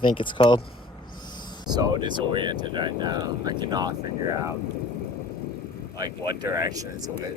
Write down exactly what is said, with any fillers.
I think it's called. So disoriented right now. I cannot figure out like what direction it's going.